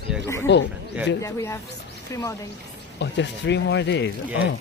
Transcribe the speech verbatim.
Yeah, go back. Oh, yeah. yeah, we have three more days. Oh, just three more days. Yeah. Oh.